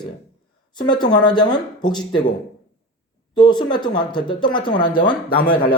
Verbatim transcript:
술 맡은 관원장은 복직되고 또 술 맡은 관, 똥 맡은 관원장은 나무에 달려